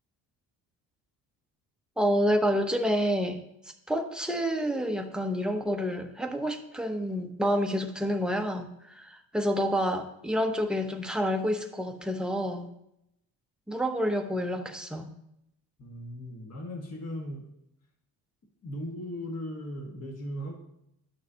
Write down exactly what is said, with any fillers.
어, 내가 요즘에 스포츠 약간 이런 거를 해보고 싶은 마음이 계속 드는 거야. 그래서 너가 이런 쪽에 좀 잘 알고 있을 것 같아서 물어보려고 연락했어. 음, 나는 지금 농구를 매주 하고